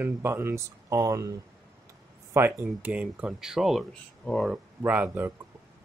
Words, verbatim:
buttons on fighting game controllers, or rather